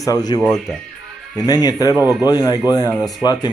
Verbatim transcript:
života. I meni je trebalo godina i godina da shvatim